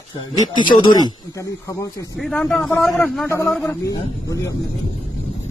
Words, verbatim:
দীপ্তি চৌধুরী। এটা আমি খবর চাইছি। এই নামটা বলার পরে নামটা বলার পরে বলি আপনাকে।